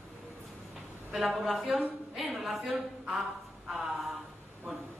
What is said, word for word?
de la población, ¿eh? en relación a, a bueno,